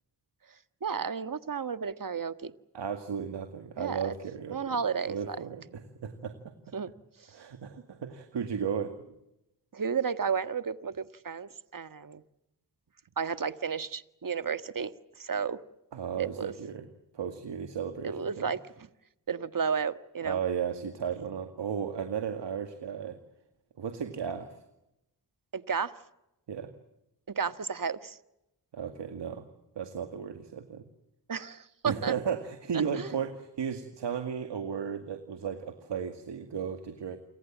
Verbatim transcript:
Yeah, I mean, what's wrong with a bit of karaoke? Absolutely nothing. I Yeah, love it's on karaoke. I holidays, live for like it. Who'd you go with? Who did I go? I went with a group, my group of friends. Um, I had like finished university, so Oh, it it was like was your post-uni it celebration was thing. like a bit of a blowout, you know. Oh yes, you tied one up. Oh, I met an Irish guy. What's a gaff? A gaff, Yeah. a gaff is a house. Okay, no, that's not the word he said then. He like point he was telling me a word that was like a place that you go to drink.